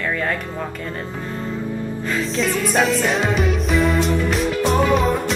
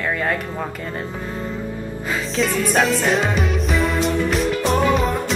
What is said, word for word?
area I can walk in and get some steps in.